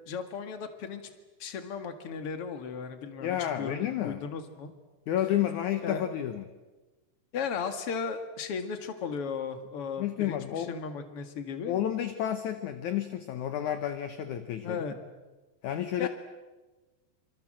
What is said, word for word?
Japonya'da pirinç pişirme makineleri oluyor. Yani bilmiyorum, hiç Ya öyle mi? duydunuz mu? Yok duymadım. Ha, ilk Yani, defa diyorum. yani Asya şeyinde çok oluyor, e, Hiç pirinç duymadım. O, pişirme makinesi gibi. oğlum da hiç bahsetmedi. Demiştim sana oralardan yaşadı epeyce. Evet. Yani hiç öyle Ya